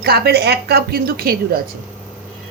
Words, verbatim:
কাপের এক কাপ কিন্তু খেজুর আছে।